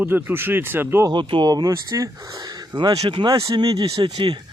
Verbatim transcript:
Буде тушитися до готовності. Значить, на сімдесят